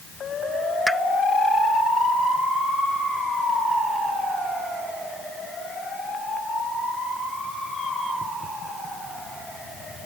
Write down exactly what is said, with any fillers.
(no speech)